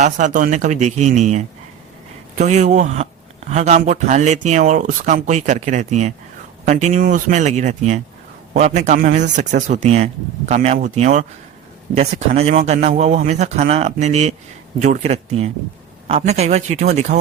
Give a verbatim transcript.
साथ साथ तो उन्हें कभी देखी ही नहीं है, क्योंकि वो हर काम को ठान लेती हैं और उस काम को ही करके रहती हैं, कंटिन्यू उसमें लगी रहती हैं और अपने काम में हमेशा सक्सेस होती हैं, कामयाब होती हैं। और जैसे खाना जमा करना हुआ, वो हमेशा खाना अपने लिए जोड़ के रखती हैं। आपने कई बार चींटियों को देखा